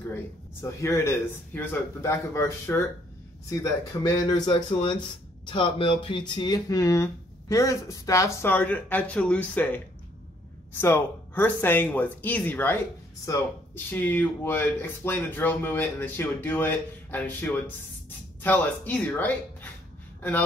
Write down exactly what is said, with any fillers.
Great. So here it is. Here's our, the back of our shirt. See that Commander's Excellence, top male P T. Hmm. Here is Staff Sergeant Echaluce. So her saying was easy, right? So she would explain the drill movement and then she would do it and she would tell us easy, right?